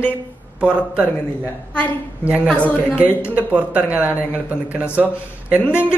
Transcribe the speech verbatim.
പുറത്തിറങ്ങുന്നില്ല ഞങ്ങൾ. ഓക്കെ, ഗേറ്റിന്റെ പുറത്തിറങ്ങാതാണ് ഞങ്ങൾ ഇപ്പൊ നിൽക്കുന്നത്. സോ എന്തെങ്കിലും